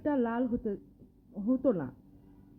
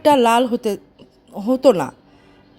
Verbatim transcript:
টা লাল হতে হতো না।